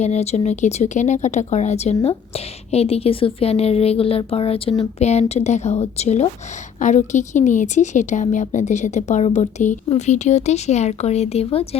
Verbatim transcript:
সুফিয়ানের জন্য কিছু কেনাকাটা করার জন্য। এইদিকে সুফিয়ানের রেগুলার পরার জন্য প্যান্ট দেখা হচ্ছিল। আরও কি কি নিয়েছি সেটা আমি আপনাদের সাথে পরবর্তী ভিডিওতে শেয়ার করে দেব।